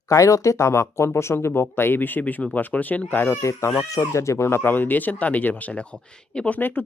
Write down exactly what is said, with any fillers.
কায়রোতে তামাক কোন প্রসঙ্গে বক্তা এই বিষয়ে বিস্ময় প্রকাশ করেছেন? কায়রোতে তামাক সজ্জার যে বর্ণনা প্রামাণ্য দিয়েছেন তা নিজের ভাষায় লেখো। এই প্রশ্নে একটু